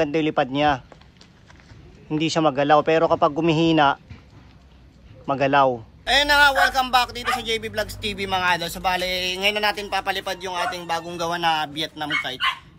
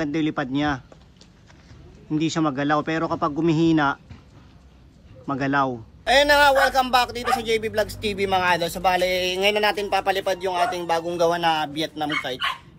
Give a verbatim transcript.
Dilipad niya. Hindi siya magalaw. Pero kapag gumihina, magalaw. Ayun na nga, welcome back dito sa J B Vlogs T V mga idol. So bali, ngayon na natin papalipad yung ating bagong gawa na Vietnam kite.